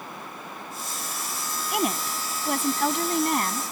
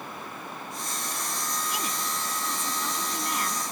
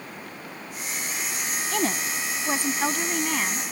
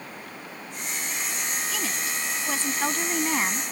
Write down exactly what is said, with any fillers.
In it was an elderly man